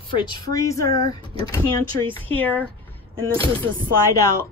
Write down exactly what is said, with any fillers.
fridge freezer, your pantries here, and this is a slide out